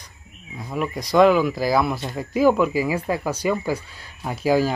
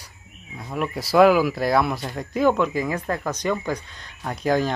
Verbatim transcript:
Mejor lo que sobra lo entregamos efectivo, porque en esta ocasión pues aquí a doña